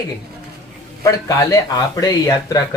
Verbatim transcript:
પણ કાલે આપણે યાત્રા